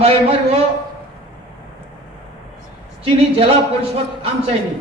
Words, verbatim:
ভাই আমারও চিনি জেলা পরিষদ আমচাইনি